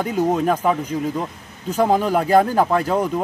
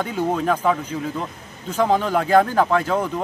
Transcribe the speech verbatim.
di luo nya start do shiu le do du sa ma no la gya mi na pai jaw do